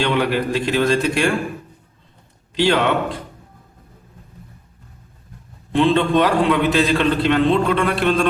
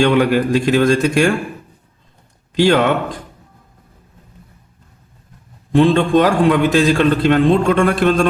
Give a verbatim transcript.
যাব লাগে লিখে দিব যে থেকে P of মুন্ডপু R সম্ভাৱিত is equal to কিমান মুঠ ঘটনা কিমান